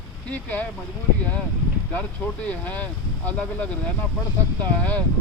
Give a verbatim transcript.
ठीक है, मजबूरी है, घर छोटे हैं, अलग अलग रहना पड़ सकता है।